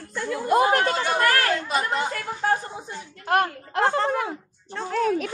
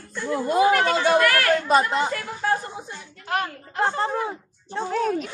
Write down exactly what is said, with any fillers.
Oo, may ito kasi na. Ano ba siya ibang tao sumusunod yun? Ah, papa mo.